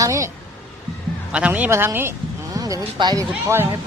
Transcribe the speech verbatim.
ทางนี้มาทางนี้มาทางนี้อืมเดี๋ยวไม่ไปดิคุณพ่อยังไม่